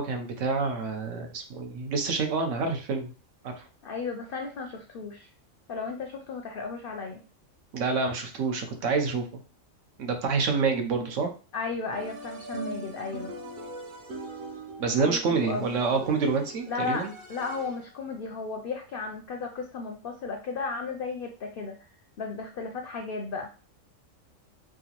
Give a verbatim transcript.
كان بتاع آه، اسمه ايه لسه شايفه، اه انا عارف الفيلم، عارفه. ايوه بس انا لسه ما شفتوش، فلو انت شفته ما تحرقهوش عليا. لا لا ما شفتوش، كنت عايز اشوفه. ده بتاع هشام ماجد برضه صح؟ ايوه ايوه بتاع هشام ماجد ايوه. بس ده مش كوميدي ولا اه كوميدي رومانسي لا لا تقريبا؟ لا هو مش كوميدي، هو بيحكي عن كذا قصة منفصلة كده، عامل زي هيبتا كده، بس باختلافات حاجات بقى.